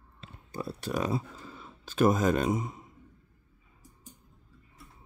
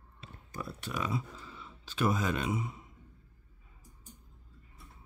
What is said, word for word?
But uh, let's go ahead and